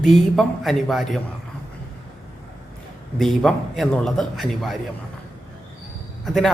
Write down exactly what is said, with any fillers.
ദീപം അനിവാര്യമാണ്. ദീപം എന്നുള്ളത് അനിവാര്യമാണ്. അതിന്